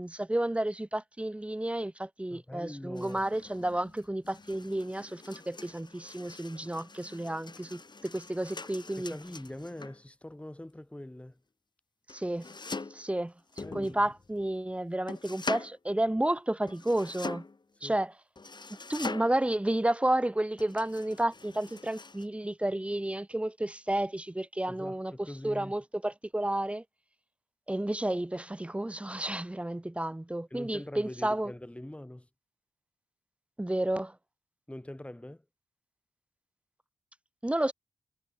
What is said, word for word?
Sapevo andare sui pattini in linea, Ah, infatti eh, sul bello. lungomare ci andavo anche con i pattini in linea, soltanto che è pesantissimo sulle ginocchia, sulle anche, su tutte queste cose qui, Le quindi caviglie, a me si storgono sempre quelle. sì, sì, con i Bello. pattini è veramente complesso ed è molto faticoso. Sì. Cioè, tu magari vedi da fuori quelli che vanno nei pattini tanto tranquilli, carini, anche molto estetici perché hanno una Esatto, postura così. molto particolare, e invece è iperfaticoso, cioè veramente tanto. E non ti Quindi andrebbe di pensavo, riprenderle in mano? vero, Non ti andrebbe? non lo so.